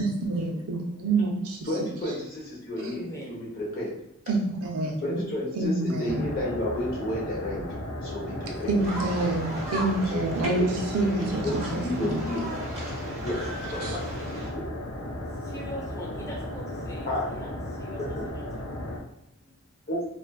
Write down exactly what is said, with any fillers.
twenty twenty-six is your year. You'll be prepared. twenty twenty-six is the year that you are going to wear the red. So be prepared. I receive it. Yes. Serious one. That's what to say.